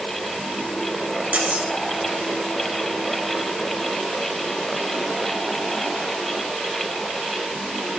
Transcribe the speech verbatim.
(no speech)